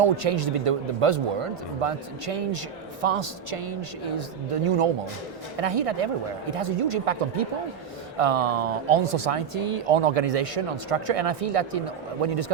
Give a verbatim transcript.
Oh, change is a bit the, the buzzword, but change, fast change is the new normal. And I hear that everywhere. It has a huge impact on people, uh, on society, on organization, on structure, and I feel that in, when you discuss